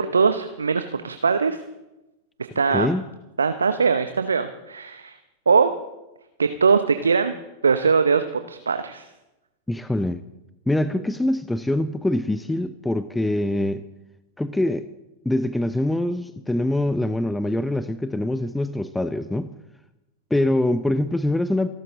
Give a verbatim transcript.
por todos, menos por tus padres, está, ¿Sí? está, está feo, está feo. O que todos te quieran, pero ser odiados por tus padres. Híjole. Mira, creo que es una situación un poco difícil porque creo que desde que nacemos tenemos, la, bueno, la mayor relación que tenemos es nuestros padres, ¿no? Pero, por ejemplo, si fueras una